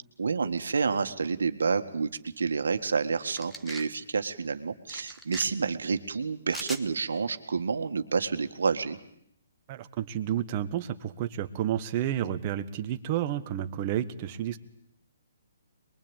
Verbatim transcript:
Oui, en effet, hein, installer des bacs ou expliquer les règles, ça a l'air simple mais efficace finalement. Mais si malgré tout, personne ne change, comment ne pas se décourager? Alors quand tu doutes, hein, pense à pourquoi tu as commencé et repère les petites victoires, hein, comme un collègue qui te suit